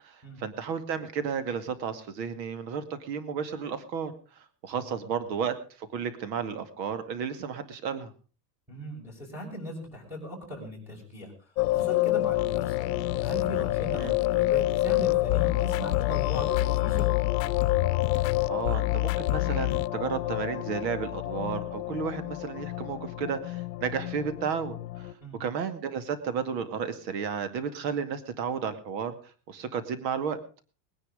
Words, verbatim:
إمم. فأنت حاول تعمل كده جلسات عصف ذهني من غير تقييم مباشر للأفكار، آه. وخصص برضه وقت في كل اجتماع للأفكار اللي لسه ما حدش قالها. إمم، بس ساعات الناس بتحتاج أكتر من التشجيع، خصوصًا كده مع المنافسة. فهل في أنظمة أو تدريبات تساعد الفريق يسمع آراء بعض ويبقى في ثقة؟ آه، أنت ممكن مثلًا تجرّب تمارين زي لعب الأدوار أو كل واحد مثلًا يحكي موقف كده نجح فيه بالتعاون، إمم. وكمان جلسات تبادل الآراء السريعة دي بتخلّي الناس تتعود على الحوار والثقة تزيد مع الوقت.